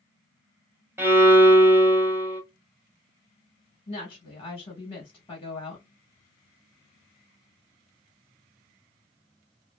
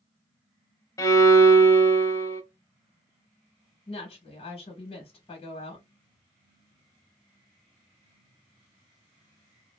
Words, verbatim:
Naturally, I shall be missed if I go out.